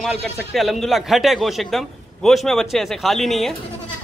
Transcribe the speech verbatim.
इस्तेमाल कर सकते हैं। अल्हम्दुलिल्लाह घट है गोश्त, एकदम गोश्त में बच्चे ऐसे खाली नहीं है।